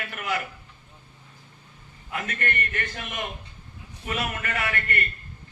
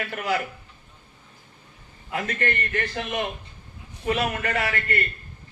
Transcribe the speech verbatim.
వారు. అందుకే ఈ దేశంలో కులం ఉండడానికి